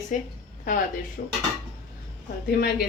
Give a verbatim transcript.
છે થવા દેશું ધીમા ગેસ